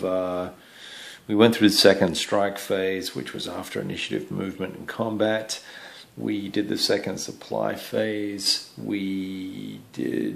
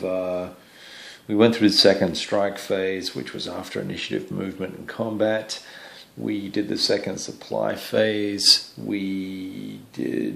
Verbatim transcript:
Uh, we went through the second strike phase, which was after initiative, movement, and combat. We did the second supply phase. We did